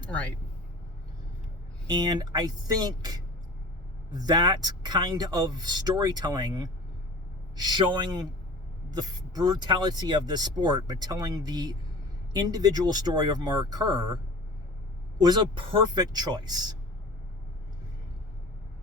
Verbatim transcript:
Right. And I think that kind of storytelling, showing the brutality of this sport, but telling the individual story of Mark Kerr, was a perfect choice.